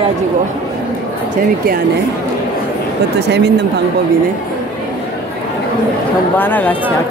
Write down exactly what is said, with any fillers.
가지고 재밌게 하네. 그것도 재밌는 방법이네. 너무 많아갔어.